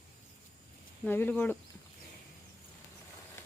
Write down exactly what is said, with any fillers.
ನವಿಲುಗಳು